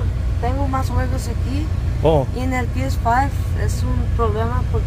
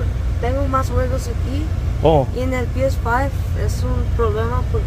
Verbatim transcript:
Tengo más juegos aquí. Oh. Y en el P S cinco es un problema porque